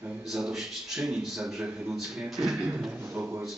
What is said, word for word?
zadośćczynić za grzechy ludzkie, Bogu Ojcu